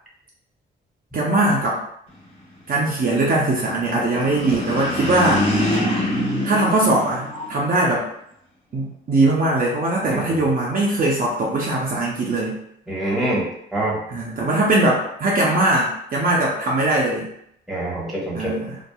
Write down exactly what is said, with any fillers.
แกมมากับการเขียนหรือการสื่อสารเนี่ยอาจจะยังไม่ได้ดีแต่ว่าคิดว่าถ้าทำข้อสอบอะทำได้แบบดีมากๆเลยเพราะว่าตั้งแต่มัธยมมาไม่เคยสอบตกวิชาภาษาอังกฤษเลยอืมอ๋อแต่ว่าถ้าเป็นแบบถ้าแกมมาแกมมาจะทำไม่ได้เลยอ๋อโอเคโอเค